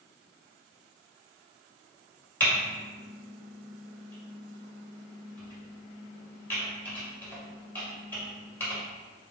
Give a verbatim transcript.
(no speech)